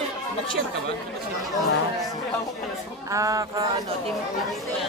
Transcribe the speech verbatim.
Nag-share ka ba? Ah, uh, ka ano, team